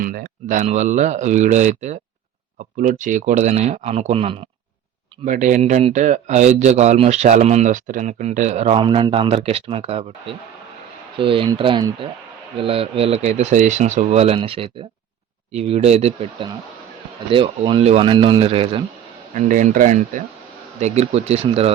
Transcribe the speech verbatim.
ఉంది. దానివల్ల వీడియో అయితే అప్లోడ్ చేయకూడదని అనుకున్నాను. బట్ ఏంటంటే అయోధ్యకు ఆల్మోస్ట్ చాలామంది వస్తారు, ఎందుకంటే రాముడు అంటే అందరికి ఇష్టమే కాబట్టి. సో ఏంట్రా అంటే వీళ్ళ వీళ్ళకైతే సజెషన్స్ ఇవ్వాలనేసి అయితే ఈ వీడియో అయితే పెట్టాను. అదే only one and only reason. And ఏంట్రా అంటే దగ్గరికి వచ్చేసిన తర్వాత